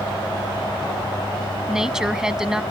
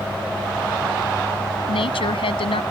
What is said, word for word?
Nature had enough